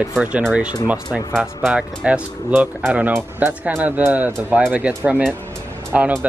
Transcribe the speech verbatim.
Like first generation Mustang fastback-esque look. I don't know. That's kind of the, the vibe I get from it. I don't know if